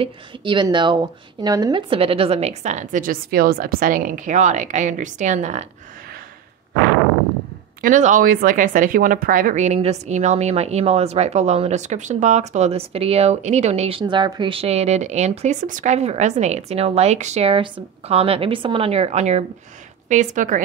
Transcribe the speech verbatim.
even though, you know, in the midst of it, it doesn't make sense. It just feels upsetting and chaotic. I understand that. And as always, like I said, if you want a private reading, just email me. My email is right below in the description box below this video. Any donations are appreciated. And please subscribe if it resonates. You know, like, share, comment. Maybe someone on your on your Facebook or